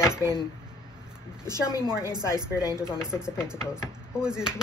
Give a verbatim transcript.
that's been, show me more insight, Spirit Angels, on the Six of Pentacles. Who is it?